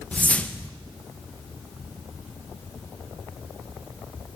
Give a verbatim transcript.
(no speech)